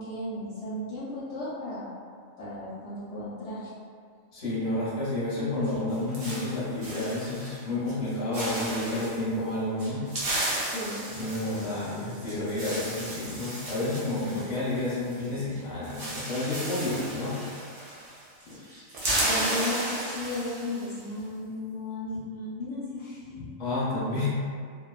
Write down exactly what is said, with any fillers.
que necesitan tiempo y todo para, para ver cuándo puedo entrar. Sí, la verdad es que sí, a veces cuando contamos con muchas actividades es muy complicado dedicar tiempo a algo, ¿no? Sí. Como la actividad de los chicos, a veces como que me quedan días en fin de semana, a veces es muy duro, ¿no? Ah, también.